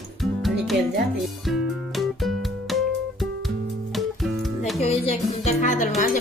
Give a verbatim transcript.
देखियो ये जे देखा दल में